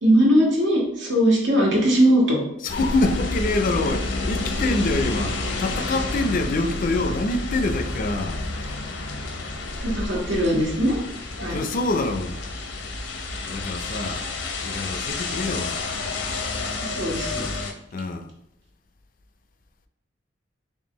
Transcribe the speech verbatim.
今のうちに葬式を挙げてしまおうと。そんなわけねえだろ、生きてんだよ今、戦ってんだよ病気とよ。何言ってんだよさっきから。戦ってるんですね。はい、そうだろう。だからさ、いろいろ教えてくれよ。そうです。うん。